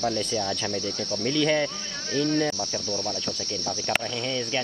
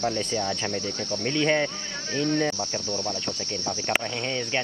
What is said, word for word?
बल्ले से आज हमें देखने को मिली है। इन बाकर दौर वाला छोटे से गेंदबाजी कर रहे हैं। इस गेंद